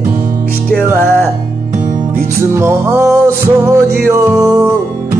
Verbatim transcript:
してはいつも掃除を